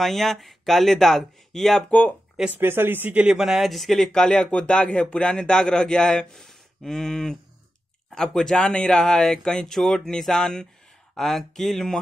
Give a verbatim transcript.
यहाँ काले दाग, ये आपको स्पेशल इसी के लिए बनाया जिसके लिए काले आपको दाग है, पुराने दाग रह गया है, आपको जा नहीं रहा है, कहीं चोट निशान, कील